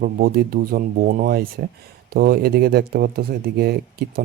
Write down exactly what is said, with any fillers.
বৌদির দুজন বোনও আইছে। তো এদিকে দেখতে পাচ্তেছে এদিকে কীর্তন